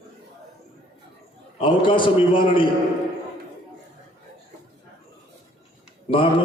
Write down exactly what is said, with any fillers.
అవకాశం ఇవ్వాలని నా